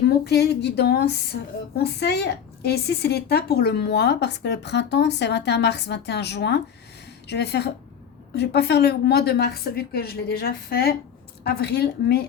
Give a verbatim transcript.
Mots-clés, guidance, euh, conseil. Et ici, c'est l'état pour le mois, parce que le printemps, c'est vingt et un mars, vingt et un juin. Je vais faire, je vais pas faire le mois de mars, vu que je l'ai déjà fait. Avril, mai,